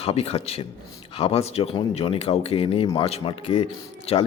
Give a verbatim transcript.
হাবি খাচ্ছেন। হাবাস যখন জনে কাউকে এনে মাছ মাঠকে চালে